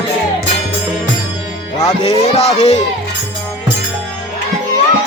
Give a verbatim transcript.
Radhe Radhe.